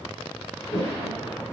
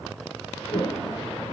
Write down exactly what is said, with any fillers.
(no speech)